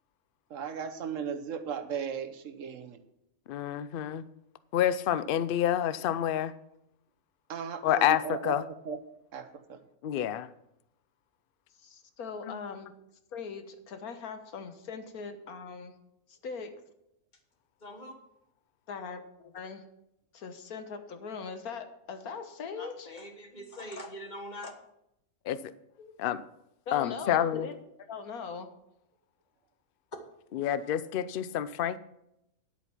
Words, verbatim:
So I got some in a Ziploc bag she gave me. Mm-hmm. Where's from? India or somewhere? Uh, or Africa? Africa. Yeah. So, um, Sage, because I have some scented um sticks that I burned to scent up the room. Is that is that sage? Not sage. If it's sage, get it on out. It's um um no, Charlie. I don't know. Yeah, just get you some frank